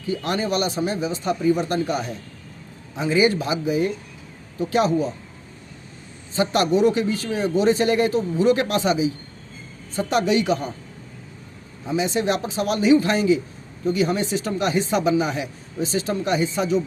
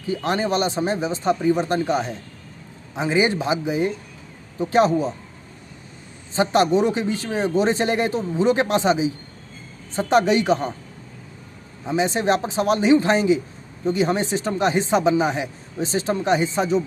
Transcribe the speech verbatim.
कि आने वाला समय व्यवस्था परिवर्तन का है। अंग्रेज भाग गए तो क्या हुआ, सत्ता गोरों के बीच में, गोरे चले गए तो भूरों के पास आ गई, सत्ता गई कहाँ। हम ऐसे व्यापक सवाल नहीं उठाएंगे क्योंकि हमें सिस्टम का हिस्सा बनना है। तो इस सिस्टम का हिस्सा जो